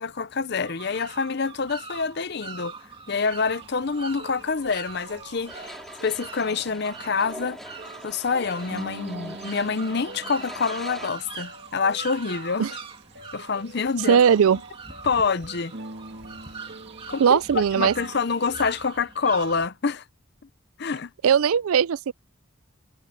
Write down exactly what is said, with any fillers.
da Coca Zero. E aí a família toda foi aderindo. E aí agora é todo mundo Coca Zero. Mas aqui, especificamente na minha casa, tô só eu. Minha mãe, minha mãe nem de Coca-Cola ela gosta. Ela acha horrível. Eu falo, meu Deus. Sério? Pode. Como Nossa, menina, mas... uma pessoa não gostar de Coca-Cola? Eu nem vejo, assim,